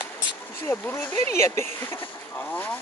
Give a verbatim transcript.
Saya buru beri ya teh. Oh.